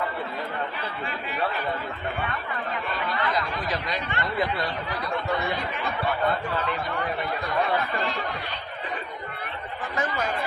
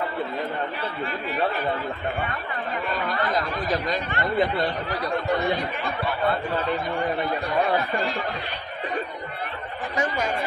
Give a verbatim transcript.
Không dừng đấy, không dừng nữa, không dừng tôi dừng. Mà đem bây giờ